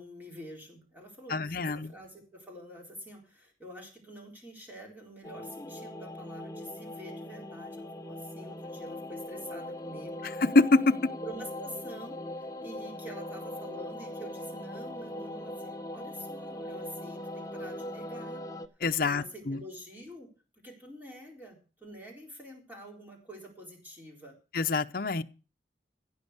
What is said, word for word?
me vejo. Ela falou Tá isso, essa vendo? frase que tá falando, ela disse assim, ó: "Eu acho que tu não te enxerga no melhor sentido da palavra, de se ver de verdade". Ela falou assim, outro dia ela ficou estressada comigo, por uma situação, e que ela estava falando e que eu disse: "Não, não, não", assim, olha só, ela olhou assim: "Tu tem que parar de negar, tu não Exato. aceita elogio, porque tu nega, tu nega enfrentar alguma coisa positiva". Exatamente.